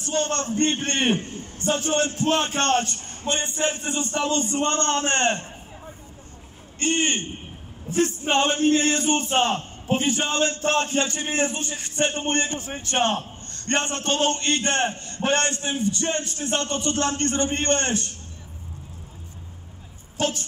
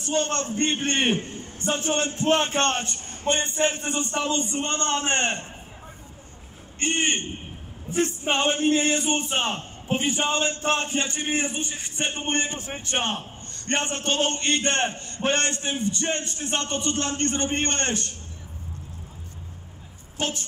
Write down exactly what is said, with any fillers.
słowa w Biblii. Zacząłem płakać. Moje serce zostało złamane. I wyznałem imię Jezusa. Powiedziałem tak, ja Ciebie, Jezusie, chcę do mojego życia. Ja za Tobą idę, bo ja jestem wdzięczny za to, co dla mnie zrobiłeś.